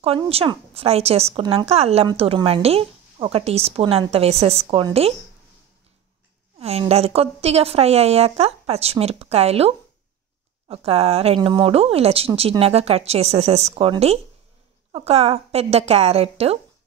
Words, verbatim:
కొంచెం ఫ్రై చేసుకున్నాక అల్లం తురుమండి ఒక టీ స్పూన్ అంత వేసేసుకోండి. అండ్ అది కొద్దిగా ఫ్రై అయ్యాక పచ్చిమిరపకాయలు ఒక రెండు మూడు ఇలా చిన్న చిన్నగా కట్ చేసేసేసుకోండి. ఒక పెద్ద క్యారెట్